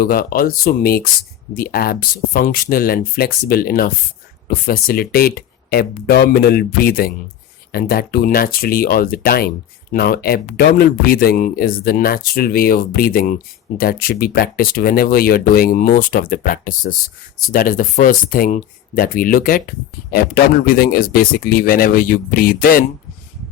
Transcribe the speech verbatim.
Yoga also makes the abs functional and flexible enough to facilitate abdominal breathing, and that too naturally all the time. Now, abdominal breathing is the natural way of breathing that should be practiced whenever you're doing most of the practices. So that is the first thing that we look at. Abdominal breathing is basically whenever you breathe in,